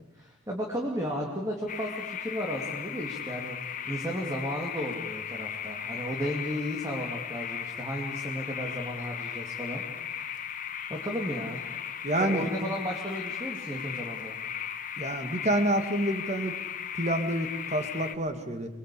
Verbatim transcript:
Ya bakalım ya, aklımda çok fazla fikir var aslında da işte yani insanın zamanı da oluyor o tarafta. Hani o dengeyi iyi sağlamak lazım işte, hangisine ne kadar zaman harcayacağız falan. Bakalım ya. Yani sen oyuna falan başlamayı düşünüyor musun yakın zamanda? Yani bir tane aklımda bir tane planda bir taslak var şöyle.